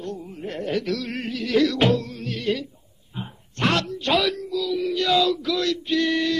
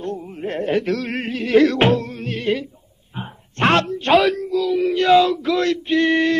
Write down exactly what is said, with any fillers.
노래 들리오니 삼천궁녀 그 입지